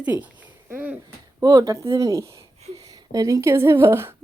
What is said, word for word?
ও টাটতে দেবে নি রিঙ্কি আছে বা